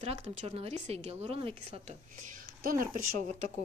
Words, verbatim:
экстрактом черного риса и гиалуроновой кислотой. Тонер пришел вот такого